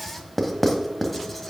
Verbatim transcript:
(no speech)